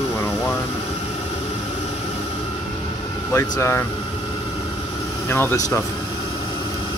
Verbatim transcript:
one oh one. Lights on. And all this stuff.